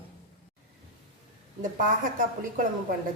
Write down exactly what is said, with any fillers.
இந்த பாகக்காய் புளிக்குழம்பு பண்ணுறது